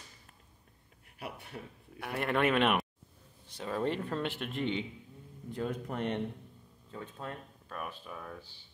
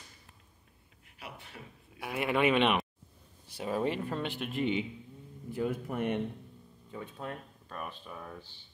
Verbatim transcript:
Help. I mean, I don't even know. So we're waiting for Mister G. Joe's playing. Joe, what you playing? Brawl Stars.